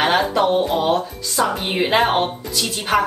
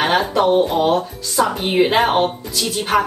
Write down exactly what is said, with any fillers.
啦，到我十二月咧，我次次拍